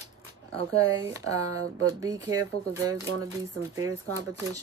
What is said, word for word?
Okay, uh, but be careful because there's going to be some fierce competition